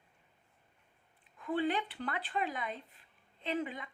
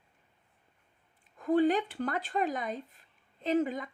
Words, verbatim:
who lived much her life in reluctance.